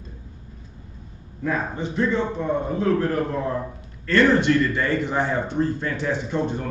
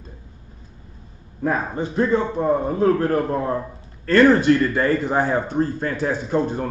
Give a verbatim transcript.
Now, let's pick up uh, a little bit of our energy today because I have three fantastic coaches on